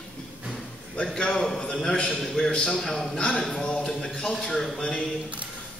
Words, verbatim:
Let go of the notion that we are somehow not involved in the culture of money